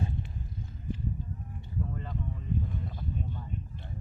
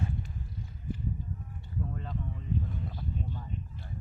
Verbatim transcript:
Yung wala kang huli pero lakas mo kumain.